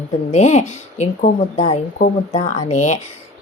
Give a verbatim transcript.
ఉంటుంది. ఇంకో ముద్ద ఇంకో ముద్ద అనే